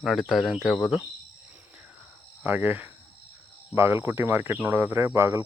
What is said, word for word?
ನಡೀತಾ ಇದೆ ಅಂತ ಹೇಳ್ಬೋದು. ಹಾಗೆ ಬಾಗಲಕೋಟೆ ಮಾರ್ಕೆಟ್ ನೋಡೋದಾದರೆ ಬಾಗಲ್